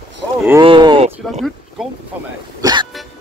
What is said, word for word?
Oh, weet je dat doet? Kom van mij.